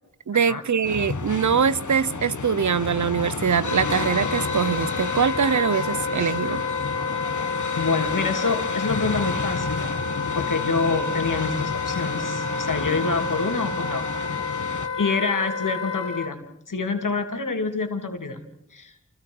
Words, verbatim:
de que no estés estudiando en la universidad la carrera que escogiste, ¿cuál carrera hubieses elegido? Bueno, mira, eso es una pregunta muy fácil, porque yo tenía mis dos opciones. O sea, yo iba por una o por la otra. Y era estudiar contabilidad. Si yo no entraba a la carrera, yo iba a estudiar contabilidad.